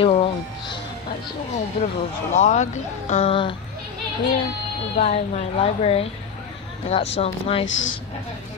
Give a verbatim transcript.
Long. Uh, just a little bit of a vlog. Uh, here, we're by my library. I got some nice